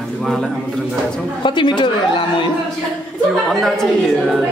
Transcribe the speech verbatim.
हामीले उहाँलाई आमन्त्रण गरेका छौँ। कति मिटर लामो यो? यो अन्दाजी